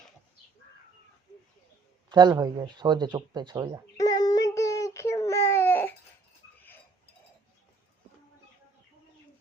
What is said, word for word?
चल भैया सो जा, चुप पे सो जा। मम्मी देख मैं